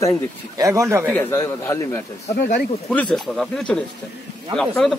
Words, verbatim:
time দেখছি এক ঘন্টা ঠিক আছে ধারলি ম্যাটার আপনার গাড়ি কোথায় পুলিশ এসে আপনি তো চলে এসছেন আপনারা